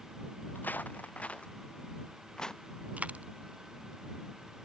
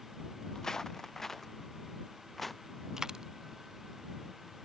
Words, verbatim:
(no speech)